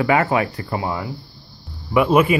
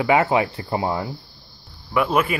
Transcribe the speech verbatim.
the backlight to come on. But looking